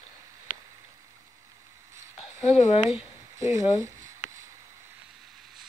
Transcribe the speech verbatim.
Anyway, see you.